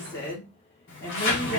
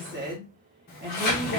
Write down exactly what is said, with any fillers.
said, and maybe